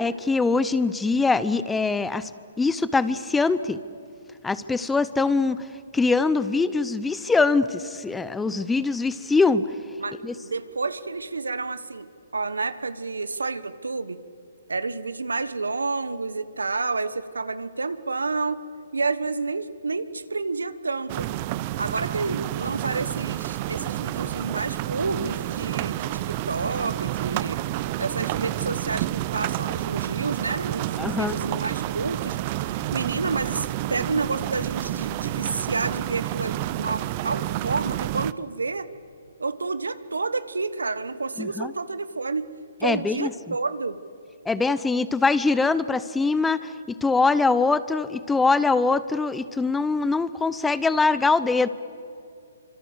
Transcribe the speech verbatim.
é que hoje em dia e, é, as, isso está viciante. As pessoas estão criando vídeos viciantes. Os vídeos viciam. Mas depois que eles fizeram assim, ó, na época de só YouTube, eram os vídeos mais longos e tal, aí você ficava ali um tempão, e às vezes nem, nem te prendia tanto. Agora que parece Aham. Menina, mas você pega um negócio da viciar e quando tu vê, eu tô o dia todo aqui, cara. Eu não consigo Aham. soltar o telefone. Tô É o bem dia assim. todo. É bem assim, e tu vai girando para cima, e tu olha outro, e tu olha outro, e tu não, não consegue largar o dedo.